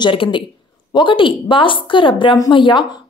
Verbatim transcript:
జరిగింది. ఒకటి భాస్కర బ్రహ్మయ్య